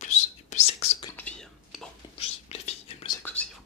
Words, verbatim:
plus, plus sexe qu'une fille. Bon, les filles aiment le sexe aussi, faut